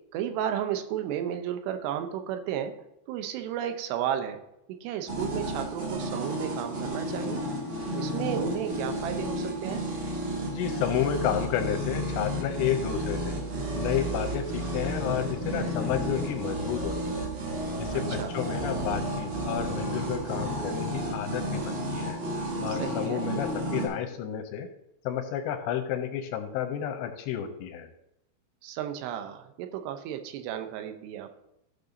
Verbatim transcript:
कई बार हम स्कूल में मिलजुल कर काम तो करते हैं, तो इससे जुड़ा एक सवाल है कि क्या स्कूल में छात्रों को समूह में काम करना चाहिए? इसमें उन्हें क्या फायदे हो सकते हैं? जी, समूह में काम करने से छात्र ना एक दूसरे से नई बातें सीखते हैं और इससे ना समझ भी उनकी मजबूत होती है। जिससे अच्छा, बच्चों में ना बातचीत और मिलजुल कर काम करने की आदत भी बनती है। और सही है। समूह में ना सबकी राय सुनने से समस्या का हल करने की क्षमता भी ना अच्छी होती है। समझा। ये तो काफी अच्छी जानकारी दी आप।